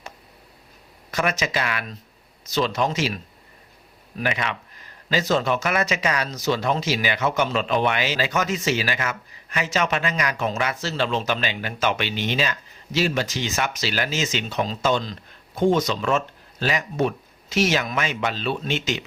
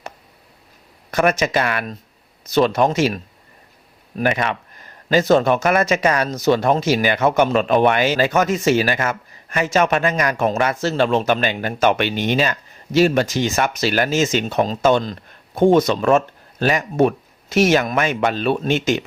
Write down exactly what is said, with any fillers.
ข้าราชการส่วนท้องถิ่นนะครับในส่วนของข้าราชการส่วนท้องถิ่นเนี่ยเขากำหนดเอาไว้ในข้อที่สี่นะครับให้เจ้าพนักงานของรัฐซึ่งดำรงตำแหน่งดังต่อไปนี้เนี่ยยื่นบัญชีทรัพย์สินและหนี้สินของตนคู่สมรสและบุตรที่ยังไม่บรรลุนิติ